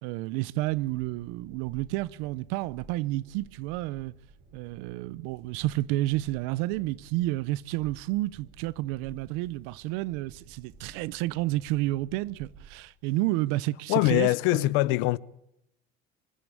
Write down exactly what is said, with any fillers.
euh, l'Espagne ou le, ou l'Angleterre, tu vois. On n'est pas, on n'a pas une équipe, tu vois. Euh, euh, bon, sauf le P S G ces dernières années, mais qui euh, respire le foot, ou tu vois, comme le Real Madrid, le Barcelone, euh, c'est, c'est des très très grandes écuries européennes, tu vois. Et nous, euh, bah, c'est, c'est Ouais, mais très- est-ce que c'est pas des grandes